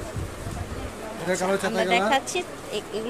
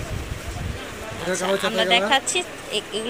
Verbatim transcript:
আমরা দেখাচ্ছি